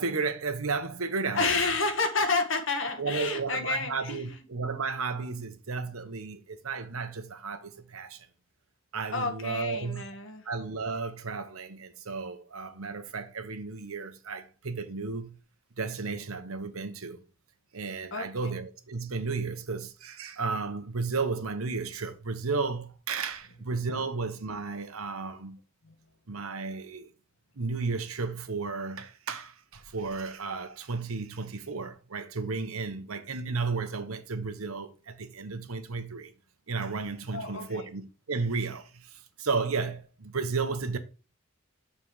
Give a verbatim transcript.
figured it, if you haven't figured out, one, of, one, okay. of my hobbies, one of my hobbies is definitely, it's not not just a hobby, it's a passion. I okay, love no. I love traveling, and so uh, matter of fact, every New Year's I pick a new destination I've never been to, and okay. I go there and spend New Year's because um, Brazil was my New Year's trip. Brazil, Brazil was my um, my New Year's trip for for uh, twenty twenty-four, right? To ring in, like in, in other words, I went to Brazil at the end of twenty twenty-three. And I run in twenty twenty-four oh, okay. in, in Rio. So yeah, Brazil was the